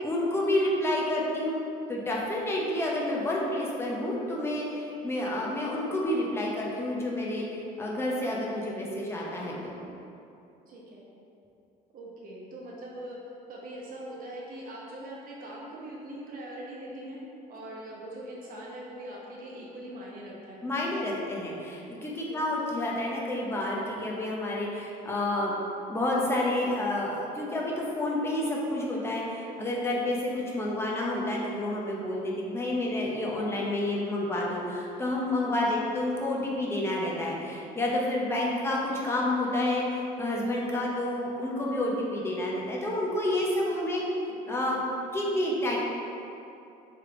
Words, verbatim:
उनको भी रिप्लाई करती हूँ। तो डेफ़िनेटली अगर मैं वर्क प्लेस पर हूँ तो मैं मैं अ, मैं उनको भी रिप्लाई करती हूँ जो मेरे अ, घर से अगर मुझे मैसेज आता है तो। ठीक है। ओके, तो मतलब अ, कभी ऐसा होता है कि आप जो है अपने काम को भी उतनी ही प्रायोरिटी देती हैं और अ, वो जो इंसान है वो भी आपके लिए इक्वली मायने रखता है? मायने रखते हैं क्योंकि क्या हो जाता है ना कई बार कि अभी हमारे अ, बहुत सारे अ, क्योंकि अभी तो फ़ोन पे ही सब कुछ होता है। अगर घर पे से कुछ मंगवाना होता है तो वो हमें बोल देते कि भाई मेरे ये ऑनलाइन में ये मंगवा दो, तो हम मंगवा देते तो उनको ओटीपी देना रहता है। या तो फिर बैंक का कुछ काम होता है हस्बैंड का तो उनको भी ओटीपी देना रहता है, तो उनको ये सब हमें अ, कितनी टाइम